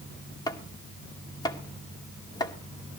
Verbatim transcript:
(no speech)